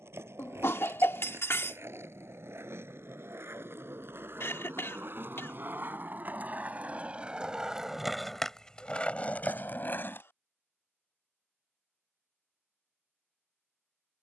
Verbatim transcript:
(no speech)